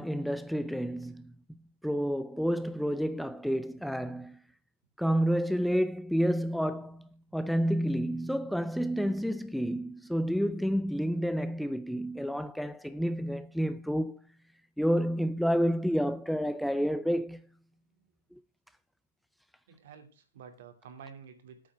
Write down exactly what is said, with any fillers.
Industry trends, pro, post project updates, and congratulate peers au- authentically. So consistency is key. So do you think LinkedIn activity alone can significantly improve your employability after a career break? It helps, but uh, combining it with